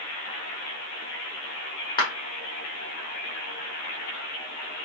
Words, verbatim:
(no speech)